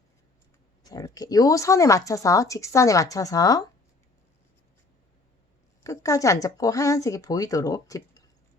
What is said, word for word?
자, 이렇게 요 선에 맞춰서, 직선에 맞춰서 끝까지 안 잡고 하얀색이 보이도록 뒷,